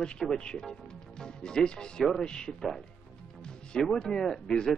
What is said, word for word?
в отчете. Здесь все рассчитали. Сегодня без этого